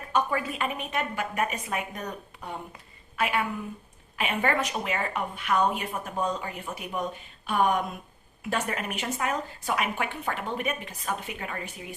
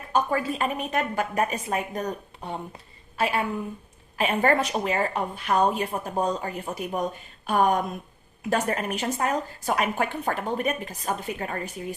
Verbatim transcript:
awkwardly animated, but that is like the um I am I am very much aware of how Ufotable or Ufotable um does their animation style, so I'm quite comfortable with it because of the Fate Grand Order series.